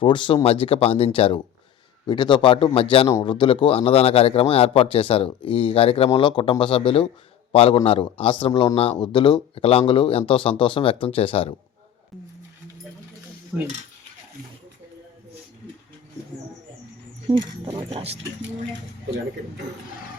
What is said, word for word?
Fruits మజ్జిగ అందించారు. వీటితో పాటు మధ్యాహ్నం వృద్ధులకు అన్నదాన కార్యక్రమం ఏర్పాటు చేశారు. ఈ కార్యక్రమంలో కుటుంబ సభ్యులు పాల్గొన్నారు. ఆశ్రమంలో ఉన్న వృద్ధులు వికలాంగులు ఎంతో సంతోషం వ్యక్తం చేశారు.